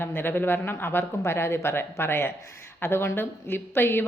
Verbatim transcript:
നിലവിൽ വരണം, അവർക്കും പരാതി പറയാൻ. അതുകൊണ്ട് ഇപ്പം ഈ